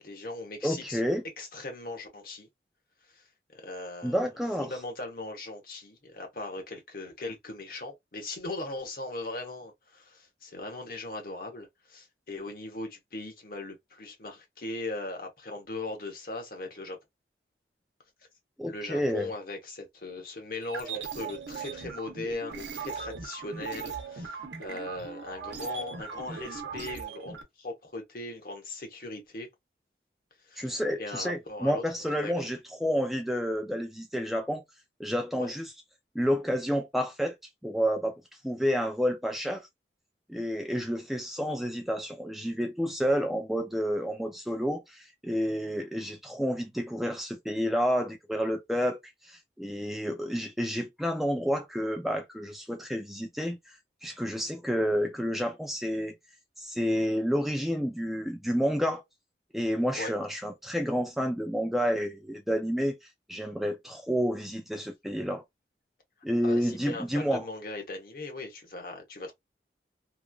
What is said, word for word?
Les gens au Mexique sont OK. extrêmement gentils, heu, D'accord. fondamentalement gentils, à part, heu, quelques quelques méchants, mais sinon dans l'ensemble vraiment, c'est vraiment des gens adorables et au niveau du pays qui m'a le plus marqué, heu, après en dehors de ça, ça va être le Japon. Le OK. Japon avec cette, heu, ce mélange entre le très, très moderne, le très traditionnel, heu, un grand un grand respect, une grande propreté, une grande sécurité Tu sais et tu un sais, rapport à moi l'autre ouais, personnellement, vas-y. j'ai trop envie de d'aller visiter le Japon. J'attends Ouais, juste l'occasion parfaite pour, heu, bah, pour trouver un vol pas cher et et je le fais sans hésitation. J'y vais tout seul en mode, heu, en mode solo et et j'ai trop envie de découvrir ce pays-là, découvrir le peuple et heu, j'ai et j'ai plein d'endroits que, bah, que je souhaiterais visiter puisque je sais que que le Japon, c'est c'est l'origine du du manga et moi, je suis ouais. un je suis un très grand fan de manga et et d'animé. J'aimerais trop visiter ce pays-là Ah, et si tu es dis un fan de dis-moi. manga et d'animé, oui, tu vas tu vas